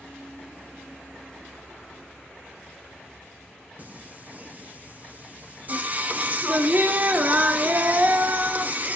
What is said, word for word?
So here I am.